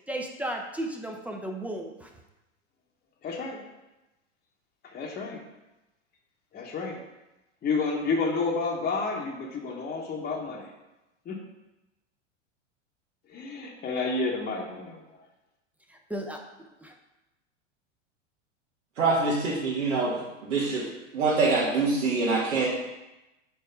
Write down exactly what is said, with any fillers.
they start teaching them from the womb. That's right. That's right. That's right. You're gonna you're gonna know about God, but you're gonna know also about money. And I hear the mic. Prophetess Tiffany, you know, Bishop, one thing I do see, and I can't